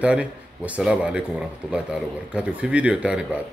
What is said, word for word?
تاني، والسلام عليكم ورحمة الله تعالى وبركاته في فيديو تاني بعد.